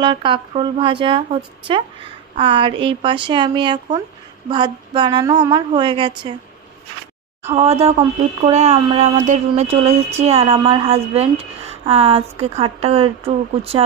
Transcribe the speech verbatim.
আর কাঁকরোল ভাজা হচ্ছে। আর এই পাশে আমি এখন ভাত বানানো আমার হয়ে গেছে। খাওয়া দাওয়া কমপ্লিট করে আমরা আমাদের রুমে চলে এসেছি। আর আমার হাজব্যান্ড আজকে খাটটা একটু গুছা